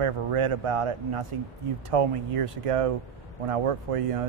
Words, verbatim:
I ever read about it, and I think you told me years ago when I worked for you, you know,